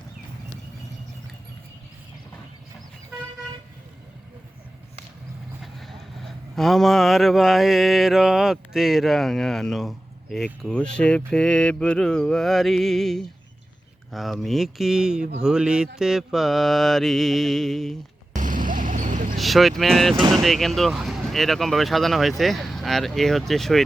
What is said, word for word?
আমার ভাইয়ের রক্তে রাঙানো একুশে ফেব্রুয়ারি আমি কি ভুলিতে পারি। শহীদ মিনারের ছোটটি কিন্তু এরকমভাবে সাজানো হয়েছে, আর এ হচ্ছে শহীদ